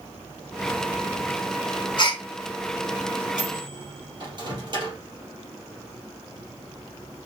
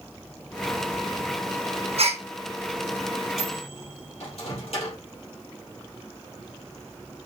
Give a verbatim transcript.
(no speech)